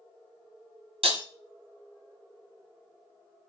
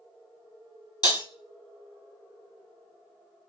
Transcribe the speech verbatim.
(no speech)